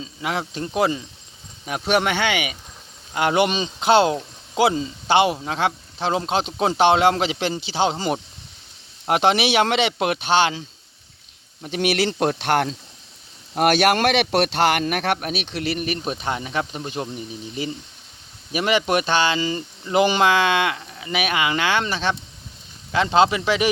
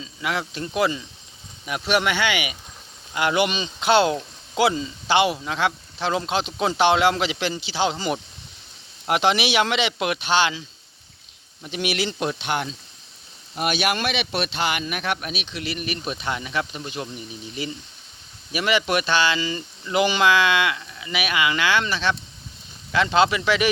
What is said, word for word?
นะครับถึงก้นนะเพื่อไม่ให้ลมเข้าก้นเตานะครับถ้าลมเข้าก้นเตาแล้วมันก็จะเป็นขี้เถ้าทั้งหมดอ่าตอนนี้ยังไม่ได้เปิดทานมันจะมีลิ้นเปิดทานอ่ายังไม่ได้เปิดทานนะครับอันนี้คือลิ้นลิ้นเปิดทานนะครับท่านผู้ชมนี่นี่นี่ลิ้นยังไม่ได้เปิดทานลงมาในอ่างน้ำนะครับการเผาเป็นไปด้วย